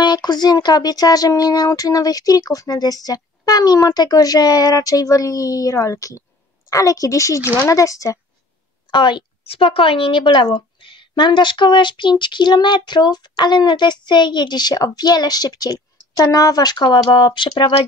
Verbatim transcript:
Moja kuzynka obiecała, że mnie nauczy nowych trików na desce, pomimo tego, że raczej woli rolki. Ale kiedyś jeździła na desce. Oj, spokojnie, nie bolało. Mam do szkoły aż pięć kilometrów, ale na desce jedzie się o wiele szybciej. To nowa szkoła, bo przeprowadzi